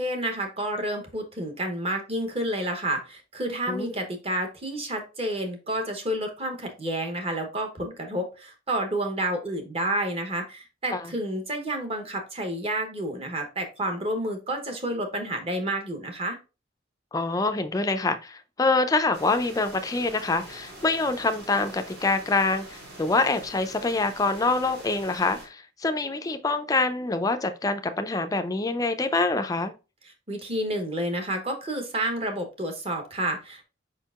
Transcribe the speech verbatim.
ศนะคะก็เริ่มพูดถึงกันมากยิ่งขึ้นเลยล่ะค่ะคือถ้ามีกติกาที่ชัดเจนก็จะช่วยลดความขัดแย้งนะคะแล้วก็ผลกระทบต่อดวงดาวอื่นได้นะคะแต่ถึงค่ะจะยังบังคับใช้ยากอยู่นะคะแต่ความร่วมมือก็จะช่วยลดปัญหาได้มากอยู่นะคะ อ๋อเห็นด้วยเลยค่ะเออถ้าหากว่ามีบางประเทศนะคะไม่ยอมทำตามกติกากลางหรือว่าแอบใช้ทรัพยากรนอกโลกเองล่ะคะจะมีวิธีป้องกันหรือว่าจัดการกับปัญหาแบบนี้ยังไงได้บ้างล่ะคะวิธีหนึ่งเลยนะคะก็คือสร้างระบบตรวจสอบค่ะ